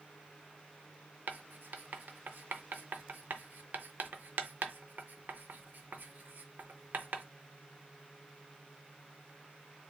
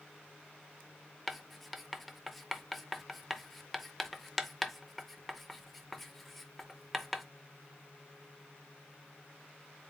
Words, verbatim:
(no speech)